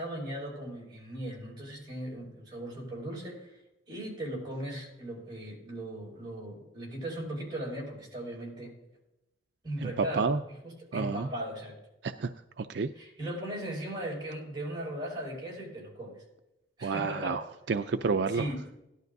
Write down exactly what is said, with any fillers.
Está bañado como en miel, ¿no? Entonces tiene un sabor súper dulce y te lo comes, lo, eh, lo, lo- le quitas un poquito de la miel porque está obviamente impregnado y Empapado. justo Ah, empapado, exacto. ok. Y lo pones encima de, que, de una rodaja de queso y te lo comes. Wow, tengo que probarlo. Sí,